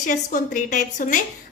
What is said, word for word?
చేసుకొని three types ఉన్నాయి.